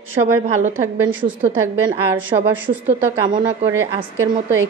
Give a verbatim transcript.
সবাই ভালো থাকবেন, সুস্থ থাকবেন, আর সবার সুস্থতা কামনা করে আজকের মতো